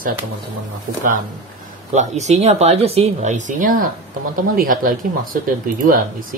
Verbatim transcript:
bisa teman-teman lakukan. Lah isinya apa aja sih? Lah isinya teman-teman lihat lagi maksud dan tujuan. Isi